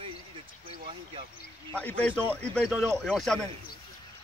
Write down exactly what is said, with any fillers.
啊，一杯多，一杯多就由下面